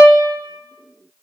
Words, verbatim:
(no speech)